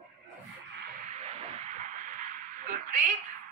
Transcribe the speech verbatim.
Gurpreet